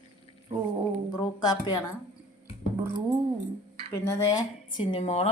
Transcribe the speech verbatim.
Bru കാപ്പിയാണ്. Bru പിന്നെ ദേ ചിന്നിമോള